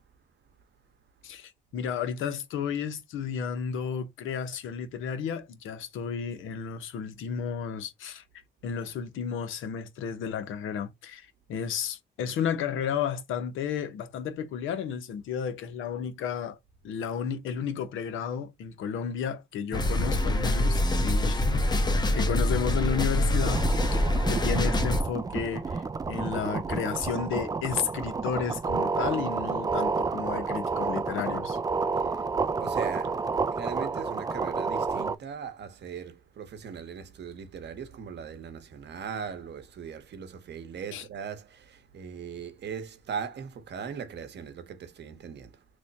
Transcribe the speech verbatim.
Mira, ahorita estoy estudiando creación literaria y ya estoy en los últimos, en los últimos semestres de la carrera. Es, es una carrera bastante, bastante peculiar en el sentido de que es la única, la uni- el único pregrado en Colombia que yo conozco, al menos, y que conocemos en la universidad, que tiene este enfoque en la creación de escritores como tal y no tanto como de críticos literarios. O sea, realmente es una carrera distinta a ser profesional en estudios literarios como la de la Nacional o estudiar filosofía y letras. Eh, está enfocada en la creación, es lo que te estoy entendiendo.